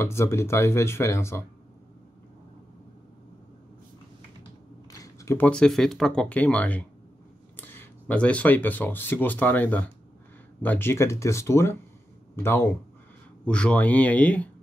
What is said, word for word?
Vou desabilitar e ver a diferença, ó. Isso aqui pode ser feito para qualquer imagem. Mas é isso aí, pessoal. Se gostaram aí da, da dica de textura, dá o, o joinha aí.